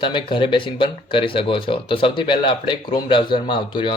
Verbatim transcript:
તમે ઘરે બેસીને પણ કરી શકો છો. તો સૌથી પહેલાં આપણે ક્રોમ બ્રાઉઝરમાં આવતું રહેવાનું